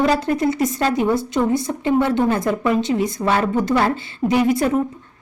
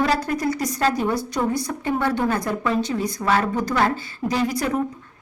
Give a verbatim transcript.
नवरात्रीतील तिसरा दिवस चोवीस सप्टेंबर दोन हजार पंचवीस वार बुधवार. देवीचं रूप